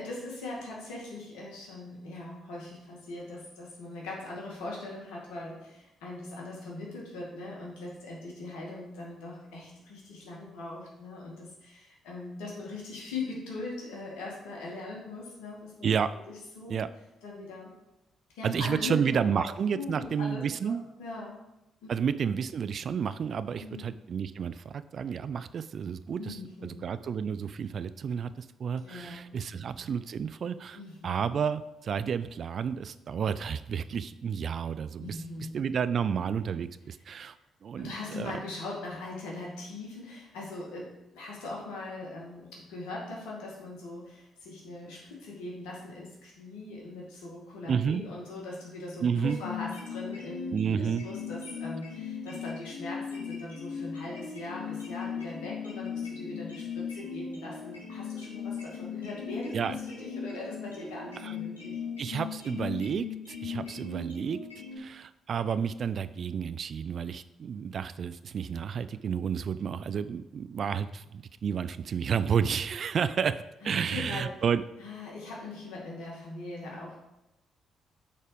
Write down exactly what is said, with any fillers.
Das ist ja tatsächlich, äh, schon, ja, häufig passiert, dass dass man 'ne ganz andere Vorstellung hat, weil einem das anders vermittelt wird, ne, und letztendlich die Heilung dann doch echt richtig lang braucht, ne? Und das ähm, dass man richtig viel Geduld, äh, erst mal erlernen muss, ne, bis man dann Ja, wirklich so ja. dann wieder, ja, Also, ich würde es schon wieder annimmt und machen jetzt nach tut dem alles, ne? Wissen. Ja. Also, Mhm. mit dem Wissen würde ich schon machen, aber ich würde halt, wenn mich jemand fragt, sagen: „Ja, mach das, das ist gut.“ Das also, grad so, wenn du so viel Verletzungen hattest vorher, Ja. ist es absolut sinnvoll. Mhm. Aber sei dir im Klaren, es dauert halt wirklich 'n Jahr oder so, bis bis du Mhm. wieder normal unterwegs bist. Und Und, hast du mal äh geschaut nach Alternativen? Also, äh, hast du auch mal, ähm, gehört davon, dass man so sich 'ne Spritze geben lassen ins Knie mit so Kollagen Mhm. und so, dass du wieder so 'n Mhm. Puffer hast drin im Mhm. Meniskus, dass ähm, dass dann die Schmerzen sind dann so für 'n halbes Jahr bis Jahr wieder weg und dann musst du dir wieder 'ne Spritze geben lassen. Hast du schon mal was davon gehört? Wäre das Ja. was für dich oder wäre das bei dir gar nicht mehr möglich? Ich habe es überlegt ich habe es überlegt, aber mich dann dagegen entschieden, weil ich dachte, es ist nicht nachhaltig genug und es wurde mir auch also, war halt die Knie waren schon ziemlich ramponiert. Okay, weil Und ah, ich habe nämlich jemanden in der Familie, der auch